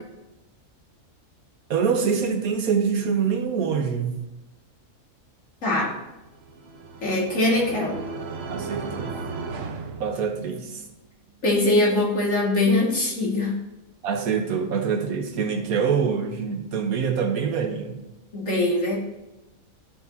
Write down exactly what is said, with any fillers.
Eu não sei se ele tem serviço de streaming nenhum hoje. Tá. É Kenan e Kel. Acertou. quatro a três. Pensei em alguma coisa bem antiga. Acertou. quatro a três. Kenan Kel hoje também já tá bem velhinho. Bem, né?